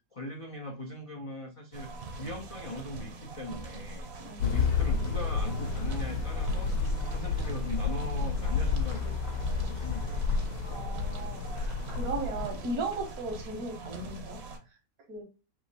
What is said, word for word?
권리금이나 보증금은 사실 유연성이 어느 정도 있기 때문에 리스크를 누가 안고 가느냐에 따라서 퍼센티지가 좀 나눠 나뉘어진다고 보시면 돼요. 그러면 이런 것도 제공이 가능해요? 그